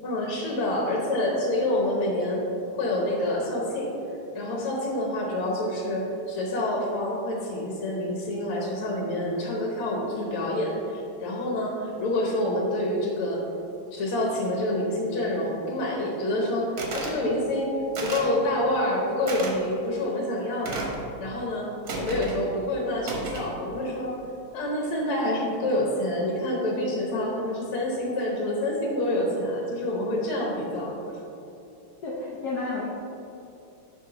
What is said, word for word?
嗯，是的，而且是因为我们每年会有那个校庆，然后校庆的话，主要就是学校方会请一些明星来学校里面唱歌跳舞，就是表演。然后呢，如果说我们对于这个学校请的这个明星阵容不满意，觉得说啊这个明星不够大腕儿，不够有名，不是我们想要的，然后呢，我们有时候不会骂学校，我们会说啊，那现在还是不够有钱。你看隔壁学校他们是三星赞助的，三星多有钱啊！就是我们会这样比较。对，也蛮有